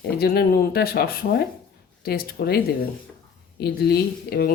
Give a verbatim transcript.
এই জন্য নুনটা সবসময় টেস্ট করেই দেবেন ইডলি এবং